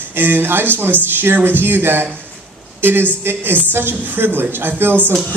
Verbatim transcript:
And I just want to share with you that it is, it is such a privilege. I feel so